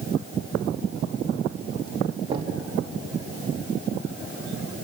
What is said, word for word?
(no speech)